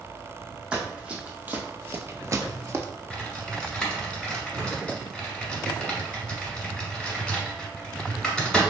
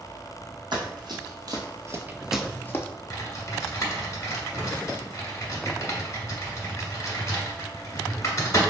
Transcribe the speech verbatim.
(no speech)